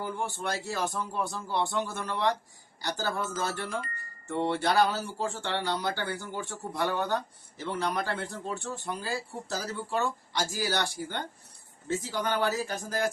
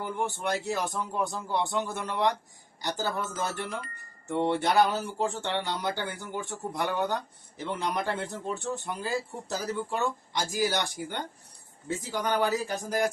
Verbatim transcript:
বলবো সবাইকে অসংখ্য অসংখ্য অসংখ্য ধন্যবাদ এতটা ভালোবাসা দেওয়ার জন্য। তো যারা অনলাইন বুক করছো তারা নাম্বারটা মেনশন করছো, খুব ভালো কথা, এবং নাম্বারটা মেনশন করছো সঙ্গে খুব তাড়াতাড়ি বুক করো, আজকে লাস্ট কিন্তু। হ্যাঁ, বেশি কথা না বাড়িয়ে কালেকশন দেখা